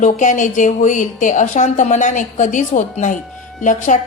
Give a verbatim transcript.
डोक्याने जे होईल ते अशांत मनाने कधीच होत नाही. लक्षात